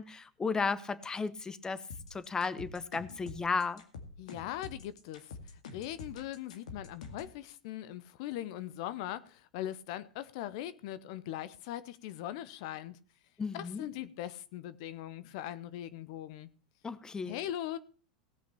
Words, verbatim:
oder verteilt sich das total übers ganze Jahr? Ja, die gibt es. Regenbögen sieht man am häufigsten im Frühling und Sommer, weil es dann öfter regnet und gleichzeitig die Sonne scheint. Das sind Mhm. die besten Bedingungen für einen Regenbogen. Okay. Halo